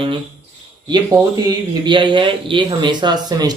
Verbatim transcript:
ये fourth we B I है, ये हमेशा सेमेस्टर